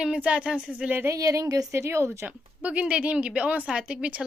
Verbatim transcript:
Zaten sizlere yarın gösteriyor olacağım. Bugün dediğim gibi on saatlik bir çalışma